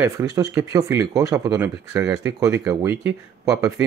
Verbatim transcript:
ευχρήστος και πιο φιλικός από τον επεξεργαστή κώδικα Wiki που απευθύνει